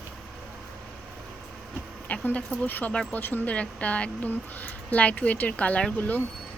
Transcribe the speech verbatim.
এখন দেখাবো সবার পছন্দের একটা একদম লাইট ওয়েটের কালারগুলো।